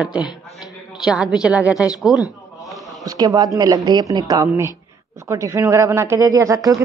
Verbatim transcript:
करते हैं। चाँद भी चला गया था स्कूल, उसके बाद मैं लग गई अपने काम में। उसको टिफ़िन वगैरह बना के दे दिया था क्योंकि